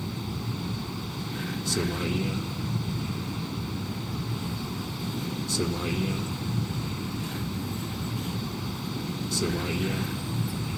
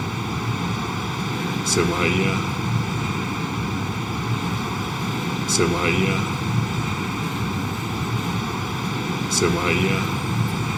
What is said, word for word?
Semaya, Semaya, Semaya.